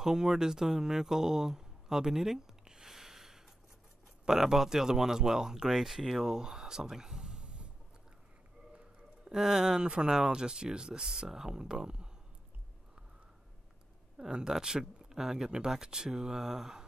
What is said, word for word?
Homeward is the miracle I'll be needing. But I bought the other one as well. Great heal something. And for now I'll just use this uh, Homeward Bone. And that should uh, get me back to uh,